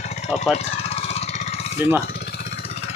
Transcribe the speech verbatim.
apat, lima.